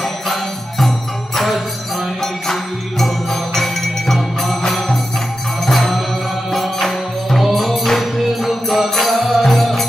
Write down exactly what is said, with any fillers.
(no speech)